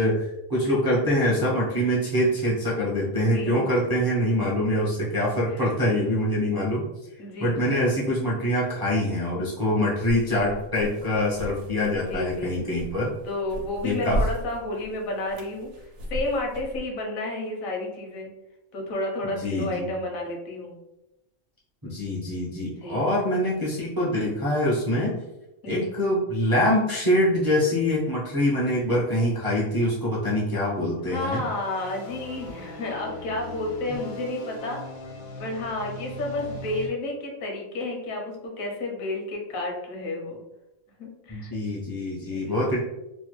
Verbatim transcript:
कुछ लोग करते हैं ऐसा, मटकी में छेद छेद सा कर देते हैं, क्यों करते हैं नहीं मालूम, या उससे क्या फर्क पड़ता है ये भी मुझे नहीं मालूम। बट जी, मैंने ऐसी कुछ मठरियाँ खाई हैं, और इसको मठरी चाट टाइप का सर्व किया जाता है जी, कहीं जी। कहीं पर। तो वो भी ये मैं काफ थोड़ा-सा होली में बना रही हूँ। सेम आटे से ही बनना है ये सारी चीज़ें, तो थोड़ा-थोड़ा जी तीनों जी आइटम बना लेती हूँ। जी जी जी। जी, और मैंने किसी को देखा है उसमें, जी। एक लैम्प शेड जैसी एक मठरी मैंने एक बार कहीं खाई थी, उसको पता नहीं क्या बोलते हैं। हाँ, जी। अब क्या बोलते हैं मुझे नहीं पता, पर हाँ, ये सब बस बेलने के तरीके हैं कि आप उसको कैसे बेल के काट रहे हो। जी जी जी, जी। बहुत